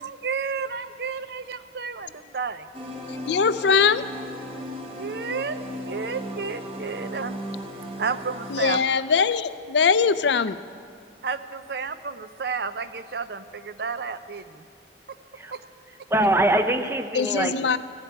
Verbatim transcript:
Good, I'm good. How's your feeling today? You're from? Good, good, good, good. Uh, I'm from the south. Yeah, where, where are you from? I was going to say, I'm from the south. I guess y'all done figured that out, didn't you? Well, I, I think she's being like...